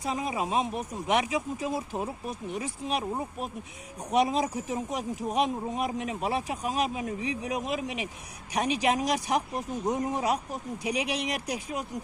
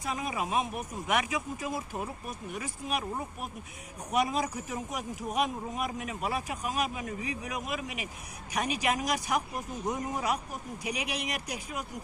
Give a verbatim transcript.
Санаар аман болсын, бар жоқ мүтеңір толық болсын, үрістіңар ұлық болсын, ұқуалыңар көтерін қосын, туған ұрыңар менен, балачақаңар менен, үй бөліңер менен, тәні жаныңар сақ болсын, гөніңер ақ болсын, телегейіңер текші болсын.